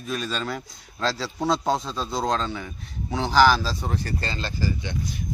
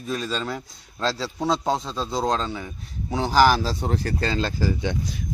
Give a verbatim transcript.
जुलै दरम्यान राज्यात पुन्हा पावसाचा जोर वाढणार म्हणून हा अंदाज सर्व शेतकऱ्यांना लक्षात द्यायचा आहे।